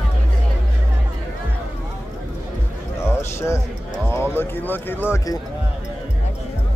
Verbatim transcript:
Oh shit. Oh, looky, looky, looky.